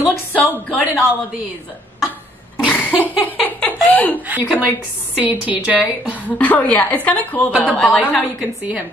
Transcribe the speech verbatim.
You look so good in all of these. You can like see T J. Oh yeah, it's kind of cool though. But the bottom, I like how you can see him.